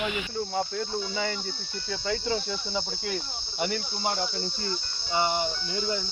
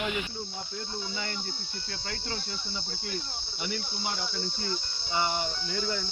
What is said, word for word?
మా పేర్లు ఉన్నాయని చెప్పి చెప్పే ప్రయత్నం చేస్తున్నప్పటికీ అనిల్ కుమార్ అక్కడి నుంచి నేరుగా